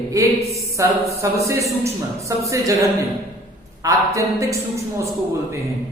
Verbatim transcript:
एक सब, सबसे सूक्ष्म, सबसे जघन्य, आत्यंतिक सूक्ष्म उसको बोलते हैं।